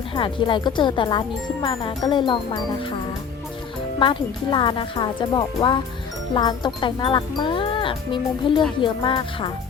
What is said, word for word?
หาทีไรก็เจอแต่ร้านนี้ขึ้นมานะก็เลยลองมานะคะมาถึงที่ร้านนะคะจะบอกว่าร้านตกแต่งน่ารักมากมีมุมให้เลือกเยอะมากค่ะ